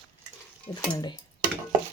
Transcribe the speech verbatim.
ఇదిగోండి